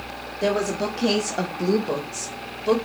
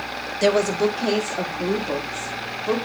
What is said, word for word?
There was a bookcase of blue books, book